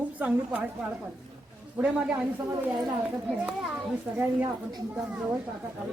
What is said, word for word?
खूप चांगली पाळ पाळ पाहिजे. पुढे मागे आणि समाजा यायला हरकत नाही. सगळ्यांनी या आपण तुमच्या जवळ टाका.